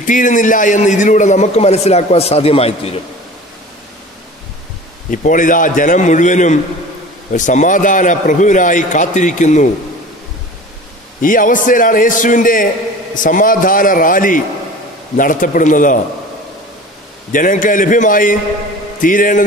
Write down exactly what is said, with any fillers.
കിട്ടിയിരുന്നില്ല എന്ന് ഇതിലൂടെ നമുക്ക് മനസ്സിലാക്കുവാൻ സാധ്യമായി തീരും. ഇപ്പോൾ ഇതാ ജനം മുഴുവനും ഒരു സമാധാന പ്രഭുവിനായി കാത്തിരിക്കുന്നു. ഈ അവസ്ഥയിലാണ് യേശുവിന്റെ സമാധാന റാലി നടത്തപ്പെടുന്നത്. ജനങ്ങൾക്ക് ലഭ്യമായി തീരേണ്ട